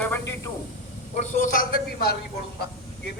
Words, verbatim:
बहत्तर और सौ साल तक बीमार नहीं पड़ूंगा। ये भी